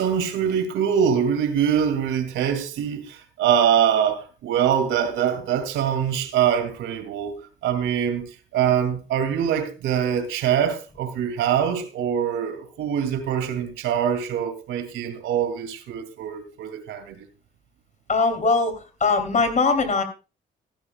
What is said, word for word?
sounds really cool, really good, really tasty. Uh, well, that that that sounds uh, incredible. I mean, um, are you like the chef of your house, or who is the person in charge of making all this food for for the family? Um, well, um, my mom and I